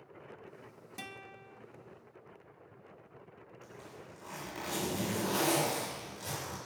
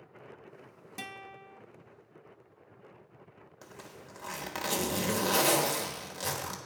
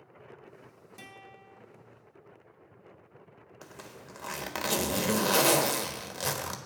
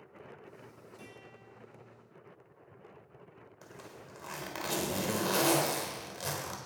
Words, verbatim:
(no speech)